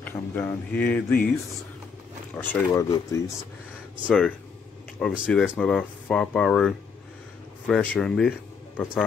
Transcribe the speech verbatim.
Come down here, these, I'll show you what I do with these. So, obviously that's not a five baro flasher in there, but